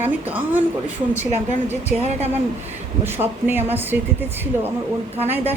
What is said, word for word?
আমি কান করে শুনছিলাম, কারণ যে চেহারাটা আমার স্বপ্নে আমার স্মৃতিতে ছিল, আমার কানাই দাস